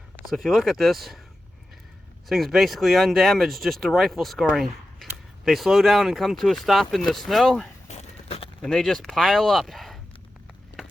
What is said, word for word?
So if you look at this, this thing's basically undamaged, just the rifle scoring. They slow down and come to a stop in the snow, and they just pile up.